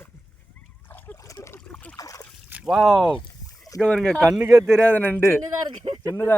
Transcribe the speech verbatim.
wow, இங்க பாருங்க, கண்ணுக்கே தெரியாத நண்டு சின்னதா